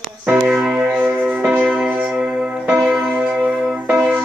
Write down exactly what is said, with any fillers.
(no speech)